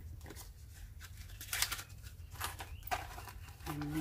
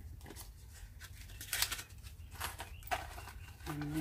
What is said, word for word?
And